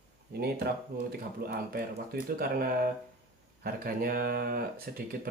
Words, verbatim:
Ini trafo tiga puluh ampere. Waktu itu karena harganya sedikit